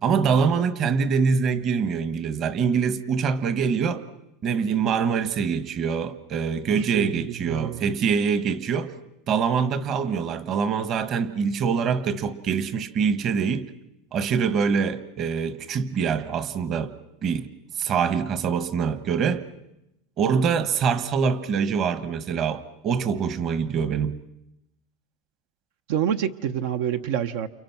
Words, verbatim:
Ama Dalaman'ın kendi denizine girmiyor İngilizler. İngiliz uçakla geliyor, ne bileyim Marmaris'e geçiyor, e, Göce'ye geçiyor, Fethiye'ye geçiyor. Dalaman'da kalmıyorlar. Dalaman zaten ilçe olarak da çok gelişmiş bir ilçe değil. Aşırı böyle e, küçük bir yer aslında bir sahil kasabasına göre. Orada Sarsala plajı vardı mesela. O çok hoşuma gidiyor benim. Canımı çektirdin abi böyle plajlar.